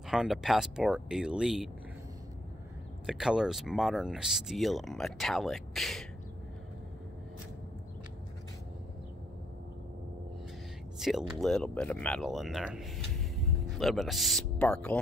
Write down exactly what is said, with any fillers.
Honda Passport Elite. The color is modern steel metallic. See a little bit of metal in there, a little bit of sparkle.